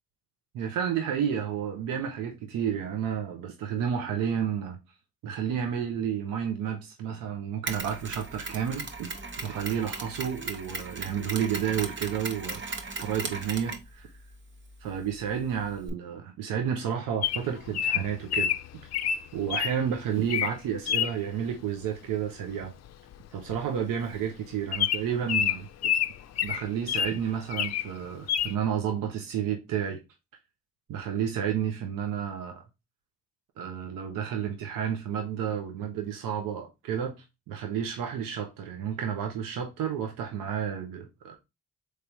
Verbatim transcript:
هي فعلا دي حقيقة، هو بيعمل حاجات كتير. يعني أنا بستخدمه حاليا، بخليه يعمل لي مايند مابس مثلا. ممكن أبعت له شابتر كامل وأخليه يلخصه ويعمله لي جداول كده وخرائط ذهنية. فبيساعدني على ال... بيساعدني بصراحة في فترة الامتحانات وكده. وأحيانا بخليه يبعت لي أسئلة، يعمل لي كويزات كده سريعة. فبصراحة بقى بيعمل حاجات كتير. أنا تقريبا بخليه يساعدني مثلا في, في إن أنا أظبط السي في بتاعي. بخليه يساعدني في إن أنا آه، لو دخل الامتحان في مادة والمادة دي صعبة كده، بخليه يشرح لي الشابتر. يعني ممكن أبعت له الشابتر وأفتح معاه